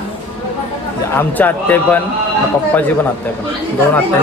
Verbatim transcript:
आमच्या आत्या पण पप्पाची पण आत्या पण दोन आत्या